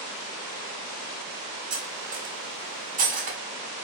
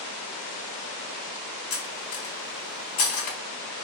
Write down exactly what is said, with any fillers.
(no speech)